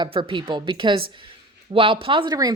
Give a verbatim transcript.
for people, because while positive reinforcement